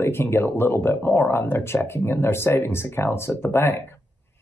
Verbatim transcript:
they can get a little bit more on their checking and their savings accounts at the bank.